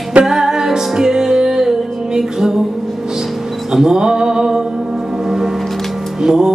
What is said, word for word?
Back's getting me close. I'm all, I'm all